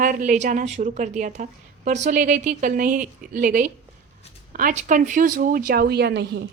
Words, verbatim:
ले जाना शुरू कर दिया था। परसों ले गई थी, कल नहीं ले गई। आज कंफ्यूज हूँ जाऊँ या नहीं।